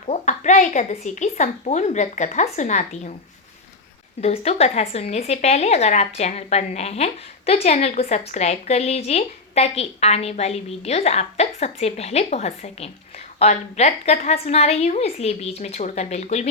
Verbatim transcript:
आपको अपरा एकादशी की संपूर्ण व्रत कथा सुनाती हूँ। दोस्तों, कथा सुनने से पहले अगर आप चैनल पर नए हैं तो चैनल को सब्सक्राइब कर लीजिए ताकि आने वाली वीडियोस आप तक सबसे पहले पहुंच सकें। और व्रत कथा सुना रही हूँ इसलिए बीच में छोड़कर बिल्कुल भी